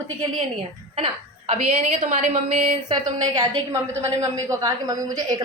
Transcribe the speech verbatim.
के लिए नहीं है, है ना। अब ये नहीं कि तुम्हारी मम्मी से तुमने कह दिया कि मम्मी तुम्हारी मम्मी को कहा कि मम्मी मुझे एक